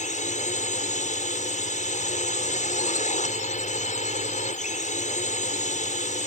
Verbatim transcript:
(no speech)